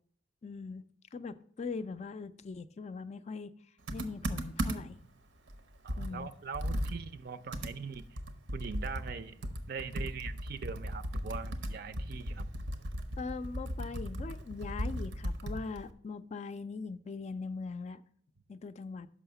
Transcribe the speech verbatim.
อืมก็แบบก็เลยแบบว่าเออเกรดก็แบบว่าไม่ค่อยไม่มีผลเท่าไหร่อืมแล้วแล้วที่มปลายนี่คุณหญิงได้ได้ได้เรียนที่เดิมไหมครับหรือว่าย้ายที่ครับเออมปลายหญิงก็ย้ายอีกค่ะเพราะว่ามปลายนี้หญิงไปเรียนในเมืองแล้วในตัวจังหวัด